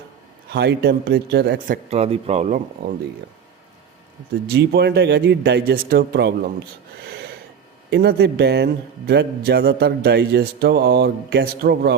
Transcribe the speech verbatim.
High temperature etcetera ਦੀ problem ਆਉਂਦੀ ਹੈ। ਤੇ ਜੀ ਪੁਆਇੰਟ ਹੈਗਾ ਜੀ ਡਾਈਜੈਸਟਿਵ ਪ੍ਰੋਬਲਮਸ। ਇਹਨਾਂ 'ਤੇ ਬੈਨ ਡਰੱਗ ਜ਼ਿਆਦਾਤਰ ਡਾਈਜੈਸਟਿਵ ਔਰ ਗੈਸਟਰੋ